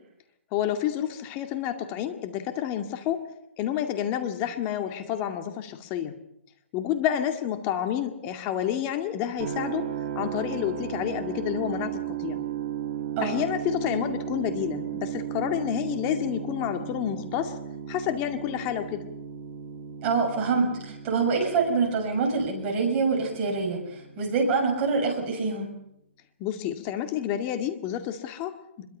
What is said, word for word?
هو لو في ظروف صحية تمنع التطعيم، الدكاترة هينصحوا إن هم يتجنبوا الزحمة والحفاظ على النظافة الشخصية. وجود بقى ناس المتطعمين آآ حواليه يعني، ده هيساعده عن طريق اللي قُلت لِك عليه قبل كده، اللي هو مناعة القطيع. أحيانًا آه. في تطعيمات بتكون بديلة، بس القرار النهائي لازم يكون مع دكتور مختص حسب يعني كل حالة وكده. آه فهمت. طب هو إيه الفرق بين التطعيمات الإجبارية والاختيارية، وإزاي بقى أنا أقرر آخد إيه فيهم؟ بُصّي، التطعيمات الإجبارية دي وزارة الصحة